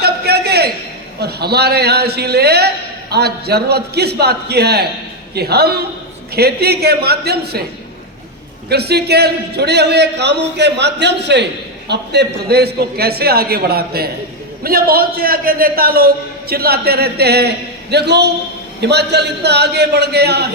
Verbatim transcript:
कह के। और हमारे यहाँ इसीलिए आज जरूरत किस बात की है कि हम खेती के माध्यम से, कृषि के जुड़े हुए कामों के माध्यम से अपने प्रदेश को कैसे आगे बढ़ाते हैं। मुझे बहुत से आगे नेता लोग चिल्लाते रहते हैं, देखो हिमाचल इतना आगे बढ़ गया,